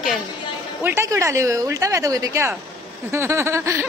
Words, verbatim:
क्या उल्टा क्यों डाले हुए? उल्टा पैदा हुए थे क्या?